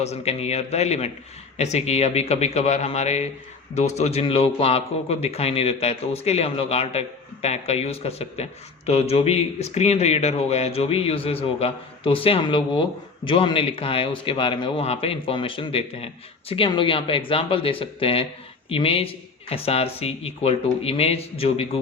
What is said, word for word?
Person can hear the element. जैसे कि अभी कभी कभार हमारे दोस्तों जिन लोगों को आंखों को दिखाई नहीं देता है तो उसके लिए हम लोग आल्ट टैग का यूज़ कर सकते हैं। तो जो भी स्क्रीन रीडर होगा या जो भी यूजेस होगा तो उससे हम लोग वो जो हमने लिखा है उसके बारे में वो वहाँ पे इंफॉर्मेशन देते हैं। जैसे कि हम लोग यहाँ पे एग्जांपल दे सकते हैं, image S R C equal to image जो भी